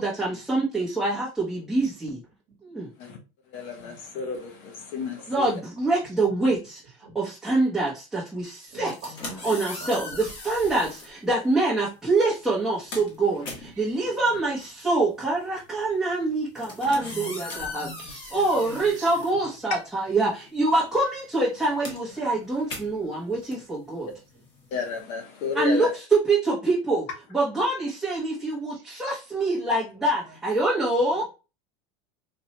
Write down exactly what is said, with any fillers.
that I'm something, so I have to be busy. Hmm. Lord, break the weight of standards that we set on ourselves, the standards that men have placed on us. So God, deliver my soul. Oh, Rita Sataya, you are coming to a time where you will say, I don't know, I'm waiting for God. And look stupid to people. But God is saying, if you will trust me like that, I don't know.